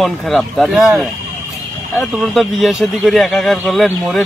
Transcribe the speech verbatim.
মন খারাপ জানিস না। তোমরা তো বিয়ে শাদী করে একাকার করলেন, মোরে